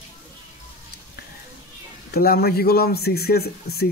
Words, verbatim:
তাহলে আমরা কি করলাম সিক্স কে